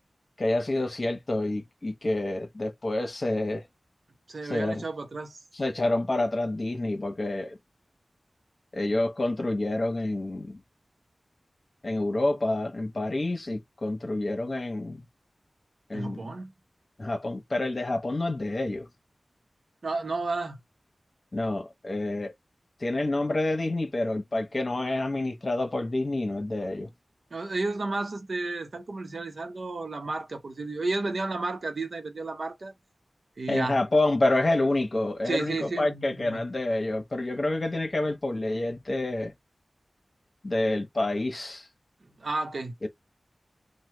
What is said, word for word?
que haya sido cierto y, y que después se, Se habían se, echado para atrás. se echaron para atrás Disney porque ellos construyeron en, en Europa, en París, y construyeron en, ¿En en Japón? Japón, pero el de Japón no es de ellos. No, no va. No, eh, tiene el nombre de Disney, pero el parque no es administrado por Disney y no es de ellos. No, ellos nomás este, están comercializando la marca, por decirlo. Ellos vendían la marca, Disney vendió la marca. Y en ya. Japón, pero es el único, es sí, el único sí, parque sí. que no es de ellos. Pero yo creo que tiene que ver por leyes de, del país. Ah, ok.